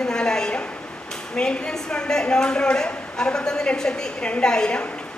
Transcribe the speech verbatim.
നാലായിരം. Maintenance fund non road അറുപത്തൊന്ന് ലക്ഷത്തി രണ്ടായിരം.